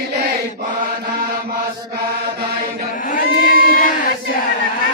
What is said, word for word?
Ilay pa namaskar.